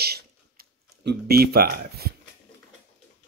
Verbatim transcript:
b five.